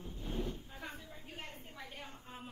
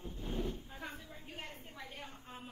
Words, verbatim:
You gotta sit right there.